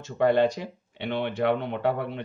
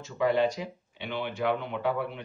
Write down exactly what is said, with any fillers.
છુપાયેલા છે એનો જવાબનો મોટાભાગનો